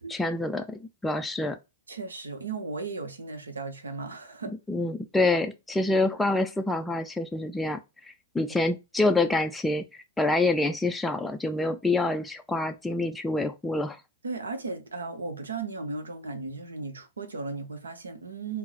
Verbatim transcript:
圈子的，主要是。确实，因为我也有新的社交圈嘛。嗯，对，其实换位思考的话，确实是这样。以前旧的感情本来也联系少了，就没有必要花精力去维护了。对，而且呃，我不知道你有没有这种感觉，就是你出国久了，你会发现，嗯。